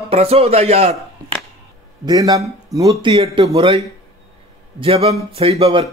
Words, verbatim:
பிரசோதயாத் தினம் நூற்றி எட்டு முறை ஜெபம் செய்பவர்